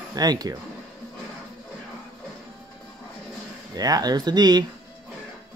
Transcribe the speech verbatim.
Thank you. Yeah, there's the knee.